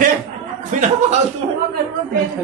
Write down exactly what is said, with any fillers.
Pinapakal to.